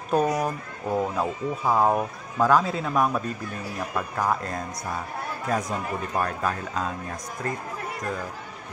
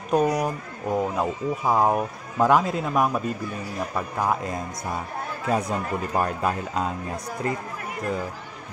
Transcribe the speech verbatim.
gutom o nauuhaw, marami rin namang mabibiling pagkain sa Quezon Boulevard dahil ang street uh,